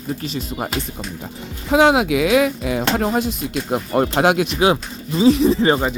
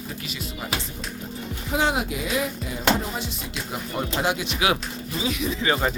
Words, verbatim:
느끼실 수가 있을 겁니다. 편안하게 예, 활용하실 수 있게끔 어, 바닥에 지금 눈이 내려가지고